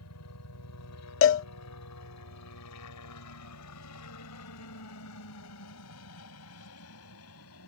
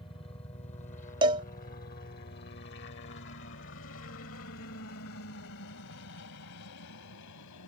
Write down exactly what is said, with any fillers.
(no speech)